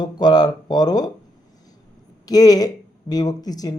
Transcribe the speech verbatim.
করার পরও কে বিভক্তি চিহ্ন